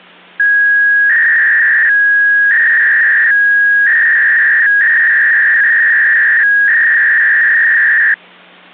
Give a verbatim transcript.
(no speech)